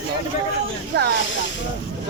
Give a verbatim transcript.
Gracias.